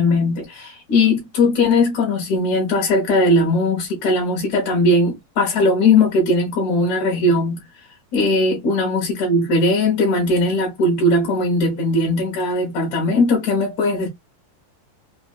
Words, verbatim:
Realmente. Y tú tienes conocimiento acerca de la música. La música también pasa lo mismo, que tienen como una región, eh, una música diferente, mantienen la cultura como independiente en cada departamento. ¿Qué me puedes decir?